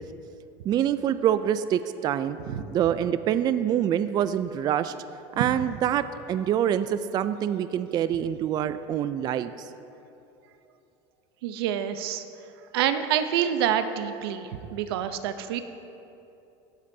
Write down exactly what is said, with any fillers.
Meaningful progress takes time. The independent movement wasn't rushed, and that endurance is something we can carry into our own lives. Yes, and I feel that deeply because that